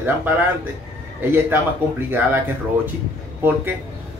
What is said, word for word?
dan para adelante, ella está más complicada que Rochi, porque